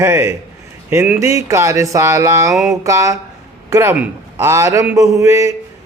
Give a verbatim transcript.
है। हिंदी कार्यशालाओं का क्रम आरंभ हुए।